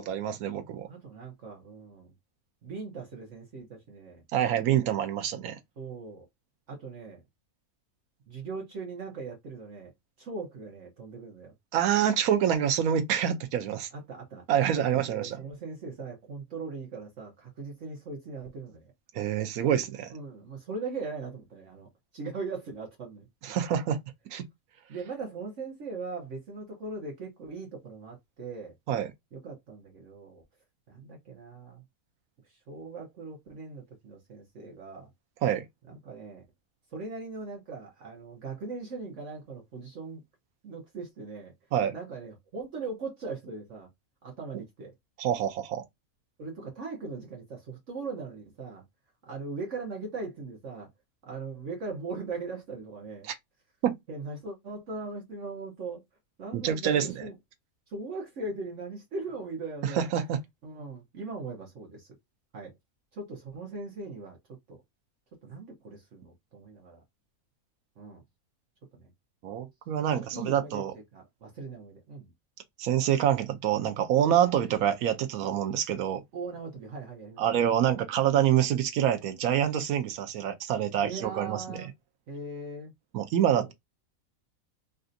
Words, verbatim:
ありますね、僕も。あとなんか、うん、ビンタする先生たちね。はいはい、ビンタもありましたね。そう。あとね、授業中になんかやってるとね、チョークがね、飛んでくるんだよ。あー、チョークなんかそれも一回あった気がします。あったあった。ありました、ありました、ありました。その先生さ、コントロールいいからさ、確実にそいつに当てるんだね。えー、すごいですね。うん、まあ、それだけじゃないなと思ったね。あの、違うやつに当たんない。で、まだその先生は別のところで結構いいところもあって、はい。よかったんだけど、なんだっけな、小学ろくねんの時の先生が、はい。なんかね、それなりのなんか、あの、学年主任かなんかのポジションの癖してね、はい。なんかね、本当に怒っちゃう人でさ、頭にきて。はははは。それとか体育の時間にさ、ソフトボールなのにさ、あの、上から投げたいって言うんでさ、あの、上からボール投げ出したりとかね、変な人だったら、あの人今思うと、なんめちゃくちゃですね。小学生相手に何してるのみたいなね。うん、今思えばそうです。はい。ちょっとその先生には、ちょっと、ちょっとなんでこれするのと思いながら、うん、ちょっとね。僕はなんかそれだと、忘れない思い出。うん。先生関係だと、なんかオーナー跳びとかやってたと思うんですけど、オーナー跳び、はいはいはい。あれをなんか体に結びつけられて、ジャイアントスイングさせらされた記憶ありますね。えー、もう今だって、